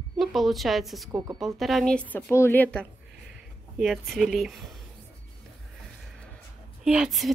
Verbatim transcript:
Ну, получается сколько? Полтора месяца, пол-лета и отцвели. И отцветают.